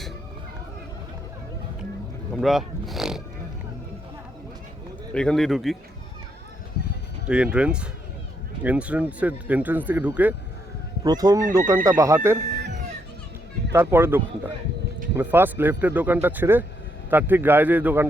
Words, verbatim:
আমরা এখান দিয়ে ঢুকি, এই এন্ট্রেন্স এন্ট্রেন্সের এন্ট্রেন্স থেকে ঢুকে প্রথম দোকানটা বাঁ হাতের, তারপরের দোকানটা মানে ফার্স্ট লেফটের দোকানটা ছেড়ে তার ঠিক গায়ে যে দোকানটা